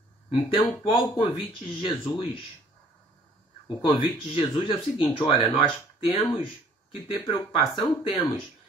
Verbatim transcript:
Então, qual o convite de Jesus? O convite de Jesus é o seguinte, olha, nós temos que ter preocupação, temos,